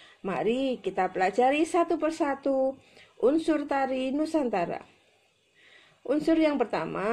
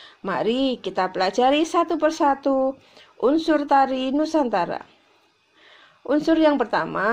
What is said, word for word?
Mari kita pelajari satu persatu unsur tari Nusantara. Unsur yang pertama